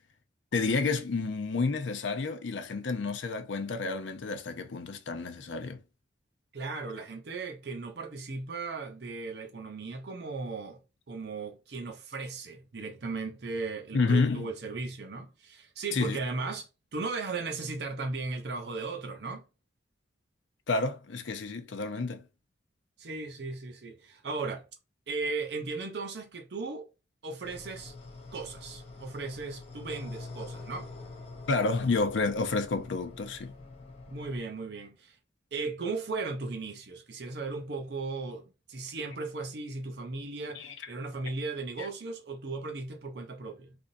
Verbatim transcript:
Te diría que es muy necesario y la gente no se da cuenta realmente de hasta qué punto es tan necesario. Claro, la gente que no participa de la economía como, como quien ofrece directamente el producto Ujú. o el servicio, ¿no? Sí, Sí, porque sí. además tú no dejas de necesitar también el trabajo de otros, ¿no? Claro, es que sí, sí, totalmente. Sí, sí, sí, sí. Ahora, eh, entiendo entonces que tú ofreces cosas, ofreces, tú vendes cosas, ¿no? Claro, yo ofre- ofrezco productos, sí. Muy bien, muy bien. Eh, ¿cómo fueron tus inicios? Quisiera saber un poco si siempre fue así, si tu familia era una familia de negocios o tú aprendiste por cuenta propia.